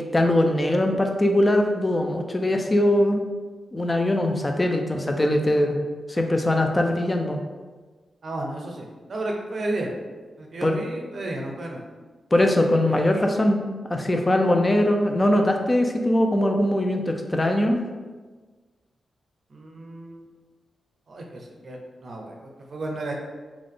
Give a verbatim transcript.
Este algo negro en particular, dudo mucho que haya sido un avión o un satélite. Un satélite siempre se van a estar brillando. Ah, bueno, eso sí. No, pero que fue de día. El que yo Por, vi fue de día, no fue de noche. por eso, con mayor razón, así fue algo negro. ¿No notaste si tuvo como algún movimiento extraño? Mm, ay, que se que. No, güey, que fue cuando era.